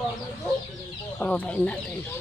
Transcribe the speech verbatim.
Pababain natin.